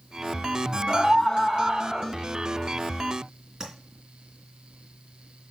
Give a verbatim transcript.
(no speech)